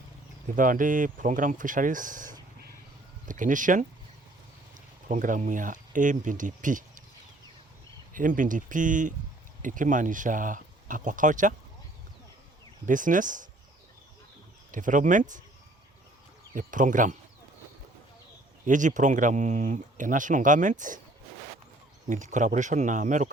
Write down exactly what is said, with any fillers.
Itanganడి program fisheries technician, programu ya M B D P. M B D P ikimaanisha aquaculture, business, development, a program. Hii program ya national government with collaboration na Meru